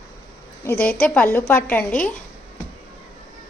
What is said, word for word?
ఇదైతే పళ్ళు పాట అండి.